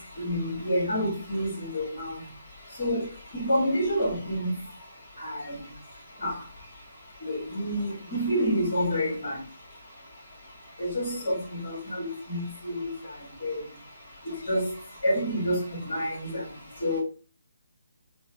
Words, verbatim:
in yeah, how it feels in your mouth. So the combination of these and ah, the, the, the feeling is not very bad. There's just something about how it mixes and then it's just everything just combines and so